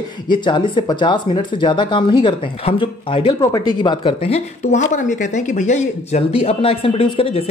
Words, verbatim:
ये चालीस से पचास मिनट से ज्यादा काम नहीं करते हैं। हम जो आइडियल प्रॉपर्टी की बात करते हैं तो वहां पर हम ये कहते हैं कि भैया ये जल्दी अपना एक्शन प्रोड्यूस करे, जैसे